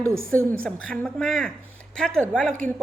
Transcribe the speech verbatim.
ดูดซึมสำคัญมากๆถ้าเกิดว่าเรากิน